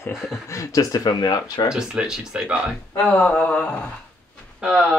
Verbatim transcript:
Just to film the outro. Just literally to say bye. Ah. Ah.